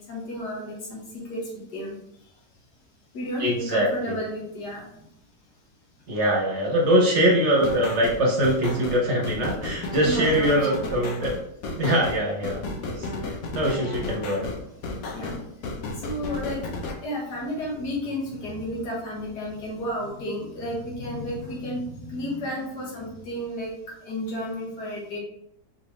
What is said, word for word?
something or like some secrets with them. We don't feel Exactly. comfortable with, yeah. Yeah, yeah, yeah. So don't share your uh, like personal things with your family, na? Just No, share no, your actually. uh, with the- yeah, yeah, yeah. Of course. No issues. You can go ahead. Yeah. So like yeah, family time weekends we can be with our family time. We can go outing. Like we can like we can pre-plan for something like enjoyment for a day.